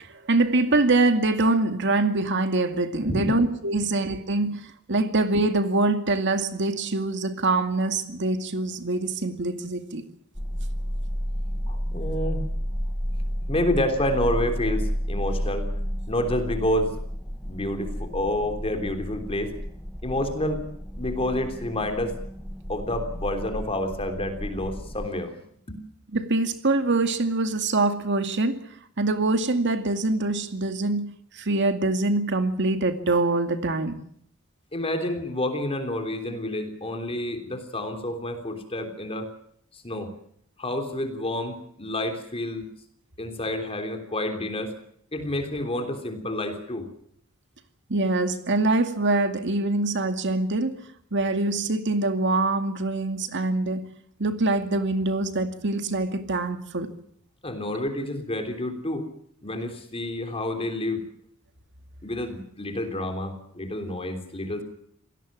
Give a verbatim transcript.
And the people there, they don't run behind everything. They don't chase anything like the way the world tell us. They choose the calmness. They choose very simplicity. Mm, maybe that's why Norway feels emotional, not just because beautiful of their beautiful place, emotional because it's remind us of the version of ourselves that we lost somewhere. The peaceful version was a soft version, and the version that doesn't rush, doesn't fear, doesn't complete at all the time. Imagine walking in a Norwegian village, only the sounds of my footstep in the snow. House with warm lights feels inside having a quiet dinners. It makes me want a simple life too. Yes, a life where the evenings are gentle, where you sit in the warm drinks and look like the windows that feels like a thankful. And Norway teaches gratitude too when you see how they live with a little drama, little noise, little